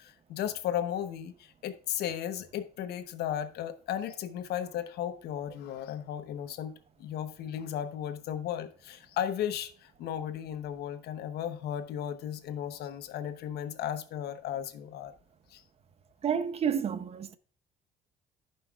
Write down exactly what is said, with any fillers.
Just for a movie, it says, it predicts that, uh, and it signifies that how pure you are and how innocent your feelings are towards the world. I wish nobody in the world can ever hurt your this innocence, and it remains as pure as you are. Thank you so much.